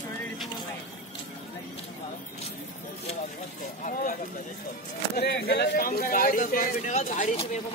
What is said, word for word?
गाड़ी से